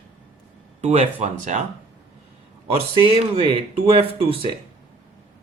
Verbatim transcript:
to F one से, हाँ, और same way to F two से